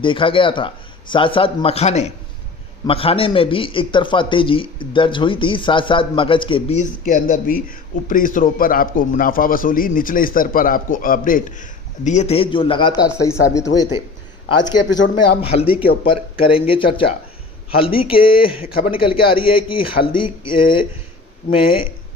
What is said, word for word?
देखा गया था। साथ साथ मखाने मखाने में भी एक तरफा तेज़ी दर्ज हुई थी। साथ साथ मगज के बीज के अंदर भी ऊपरी स्तरों पर आपको मुनाफा वसूली, निचले स्तर पर आपको अपडेट दिए थे जो लगातार सही साबित हुए थे। आज के एपिसोड में हम हल्दी के ऊपर करेंगे चर्चा। हल्दी के खबर निकल के आ रही है कि हल्दी में